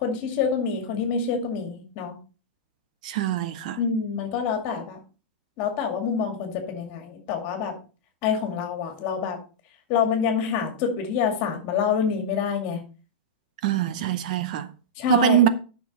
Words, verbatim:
คนที่เชื่อก็มีคนที่ไม่เชื่อก็มีเนาะใช่ค่ะอืมมันก็แล้วแต่แบบแล้วแต่ว่ามุมมองคนจะเป็นยังไงแต่ว่าแบบไอของเราอะเราแบบเรามันยังหาจุดวิทยาศาสตร์มาเล่าเรื่องนี้ไม่ได้ไงอ่าใช่ใช่ค่ะใช่ ก็เป็นแบบ